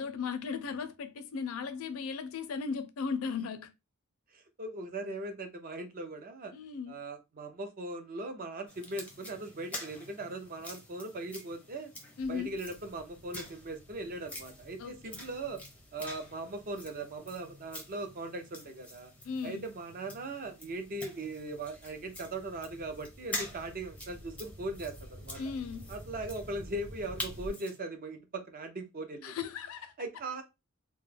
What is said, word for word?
ఒకటి మాట్లాడిన తర్వాత పెట్టేసి నేను ఆళ్ళకి జేయ ఈళ్ళకి చేశానని చెప్తా ఉంటారు నాకు. ఒ ఒకసారి ఏమైందంటే మా ఇంట్లో గూడా హ్మ్. ఆహ్, మా అమ్మ ఫోన్‌లో మా నాన్న సిమ్మేసుకొని ఆ రోజు బయటికెళ్ళాడు. ఎందుకంటే ఆ రోజు మా నాన్న ఫోను పగిలిపోతే హుహు. బయటికెళ్ళేటప్పుడు మా అమ్మ ఫోన్‌లో సిమ్మేసుకొని ఎళ్ళాడనమాట. అయితే ఓకే. సిమ్‌లో ఆహ్, మా అమ్మ ఫోన్ గదా! మా అమ్మ దాంట్లో కాంటాక్ట్స్ ఉంటాయి గదా! హ్మ్. అయితే మా నాన్న ఏంటి ఈ వ ఆయనకేంటి చదవడం రాదు గాబట్టి ఎళ్లి స్టార్టింగ్ ఒకసారి చూసుకొని ఫోన్ చేస్తాడనమాట. హ్మ్. అట్లాగా ఒకళ్ళ సేపు ఎవరికో ఫోన్ చేస్తే అది మా ఇంటి పక్కన ఆంటీకి ఫోనెళ్ళింది. అయితే ఆ